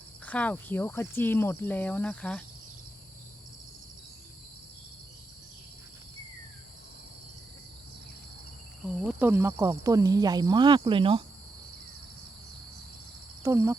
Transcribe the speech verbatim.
ข้าวเขียวขจีหมดแล้วนะคะโอ้ต้นมะกอกต้นนี้ใหญ่มากเลยเนาะต้นมะ